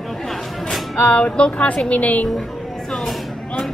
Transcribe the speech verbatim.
Low class. Uh, low classic meaning? So